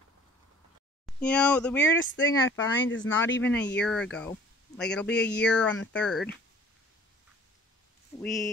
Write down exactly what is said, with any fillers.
You know, the weirdest thing I find is not even a year ago. Like, it'll be a year on the third. We